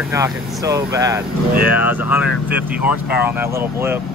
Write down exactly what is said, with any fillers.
Knocking so bad. Yeah, it was one hundred fifty horsepower on that little blip.